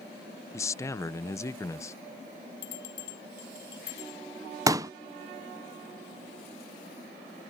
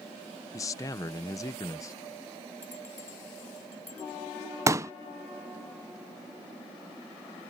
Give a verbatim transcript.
He stammered in his eagerness.